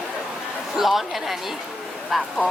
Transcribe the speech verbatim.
ร้อนขนาดนี้ปากพอง